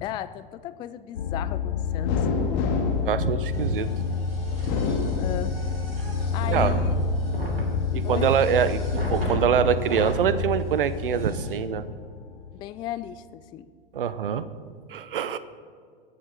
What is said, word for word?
É, tem tanta coisa bizarra acontecendo, assim. Eu acho muito esquisito. É. Ai, Ah, e quando ela, é, e, pô, quando ela era criança, ela tinha umas bonequinhas assim, né? bem realista, assim. Aham.